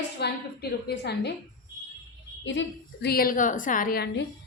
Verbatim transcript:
One fifty rupees అండి. ఇది రియల్గా శారీ అండి.